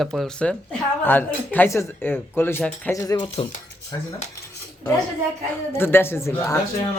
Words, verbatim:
পড়ছে আর খাইছে কলই শাক খাইছে যে প্রথম খাইছে না তো দেশে ছিল